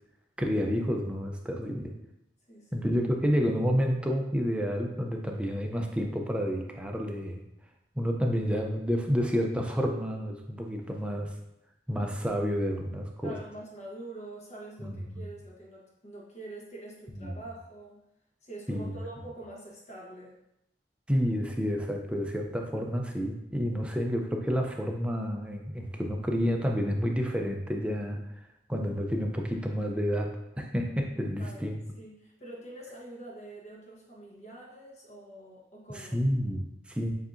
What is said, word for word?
criar hijos, ¿no? Es terrible. Sí, sí. Entonces yo creo que llegó en un momento ideal donde también hay más tiempo para dedicarle. Uno también ya de, de cierta forma es un poquito más, más sabio de algunas Claro, cosas. más maduro, sabes lo que Ujú. quieres, lo que no, no quieres, tienes tu trabajo. Sí, es como Sí, todo un poco más estable. sí, sí, exacto, de cierta forma sí. Y no sé, yo creo que la forma en, en que uno cría también es muy diferente ya cuando uno tiene un poquito más de edad. Es Claro, distinto. sí. ¿Pero tienes ayuda de, de otros familiares o, o cómo? Sí, sí.